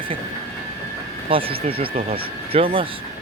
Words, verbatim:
Taş üstü uçuştu taş. Görmez.